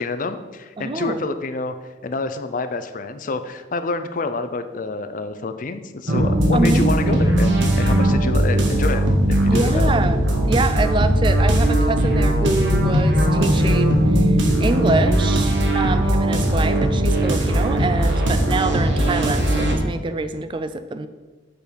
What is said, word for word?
Canada, and two are Oh. Filipino, and now they're some of my best friends. So I've learned quite a lot about the uh, Philippines. So what made you want to go there, and, and how much did you uh, enjoy it? If you did Yeah, yeah, I loved it. I have a cousin there who was teaching English, um, him and his wife, and she's Filipino, and but now they're in Thailand, so it gives me a good reason to go visit them.